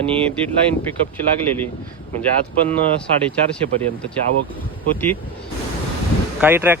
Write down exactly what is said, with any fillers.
आणि दीड लाईन पिकअपची लागलेली, म्हणजे आज पण साडेचारशे पर्यंतची आवक होती. काही ट्रॅक्टर